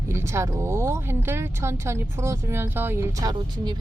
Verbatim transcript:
일 차로 핸들 천천히 풀어주면서 일 차로 진입